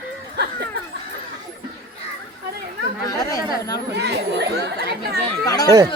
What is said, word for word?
அட என்ன